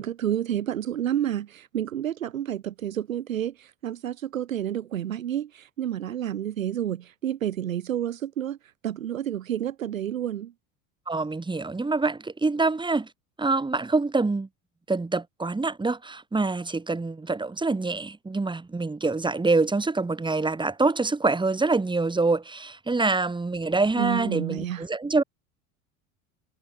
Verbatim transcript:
các thứ như thế bận rộn lắm mà. Mình cũng biết là cũng phải tập thể dục như thế, làm sao cho cơ thể nó được khỏe mạnh ấy. Nhưng mà đã làm như thế rồi, đi về thì lấy trâu ra sức nữa, tập nữa thì có khi ngất ra đấy luôn. Ờ, mình hiểu, nhưng mà bạn cứ yên tâm ha. Ờ, bạn không tầm cần tập quá nặng đâu, mà chỉ cần vận động rất là nhẹ, nhưng mà mình, kiểu, rải đều trong suốt cả một ngày là đã tốt cho sức khỏe hơn rất là nhiều rồi. Nên là mình ở đây ha, để Ừm, mình vậy hướng à? dẫn cho